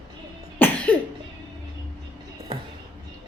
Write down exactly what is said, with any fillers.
(no speech)